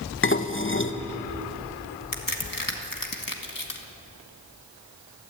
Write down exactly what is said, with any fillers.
(no speech)